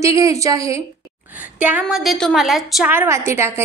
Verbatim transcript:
ती घ्यायची आहे. त्यामध्ये तुम्हाला चार वाती टाकायची